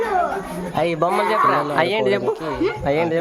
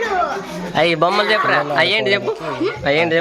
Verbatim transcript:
అయ్యి బొమ్మలు చెప్పురా. అయ్యేంటి చెప్పు, అయ్యేంటి చెప్పు.